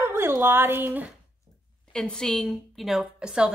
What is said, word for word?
probably lotting and seeing, you know, sell